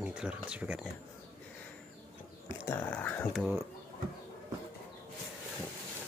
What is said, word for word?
Ini telur sertifikatnya. Kita untuk